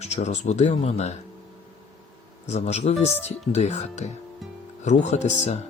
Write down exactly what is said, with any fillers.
що розбудив мене, за можливість дихати, рухатися